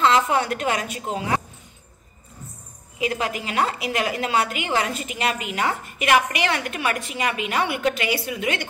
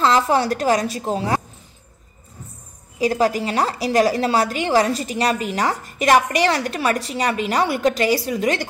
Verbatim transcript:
ஹாஃபா வந்துட்டு வரைஞ்சிக்கோங்க. இது பார்த்தீங்கன்னா இந்த இந்த மாதிரி வரைஞ்சிட்டிங்க அப்படின்னா இதை அப்படியே வந்துட்டு மடிச்சிங்க அப்படின்னா உங்களுக்கு ட்ரேஸ் விழுந்துடும். இது